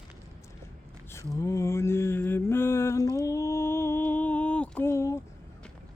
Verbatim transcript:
주님의 높고